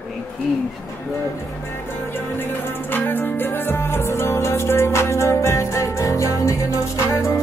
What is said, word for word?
eighteen.